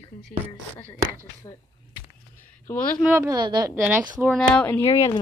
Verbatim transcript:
You can see there's that's the edge of his foot. So we'll just move up to the, the, the next floor now, and here we have the